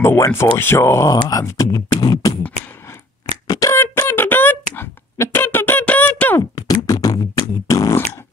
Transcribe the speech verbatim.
number one for sure.